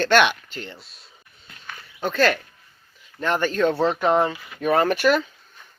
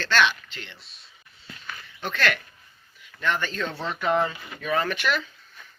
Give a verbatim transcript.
get back to you. Okay, now that you have worked on your armature,